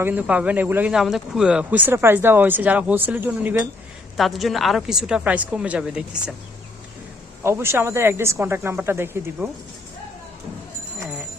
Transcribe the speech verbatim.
কিন্তু পাবেন। এগুলো কিন্তু আমাদের খুচরা প্রাইস দেওয়া হয়েছে, যারা হোলসেলের জন্য নেবেন তাদের জন্য আরও কিছুটা প্রাইস কমে যাবে। দেখতেছেন অবশ্যই আমাদের অ্যাড্রেস কন্ট্যাক্ট নাম্বারটা দেখিয়ে দিব।